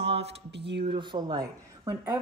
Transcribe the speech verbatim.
soft, beautiful light. Whenever